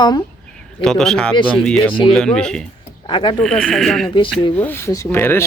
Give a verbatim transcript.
কম তত স্বাদ ইয়ে মূল্যায়ন বেশি আগা টোকা সাইজ অনেক বেশি হইব